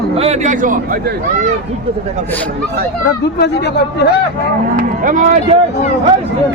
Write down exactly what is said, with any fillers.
দুধ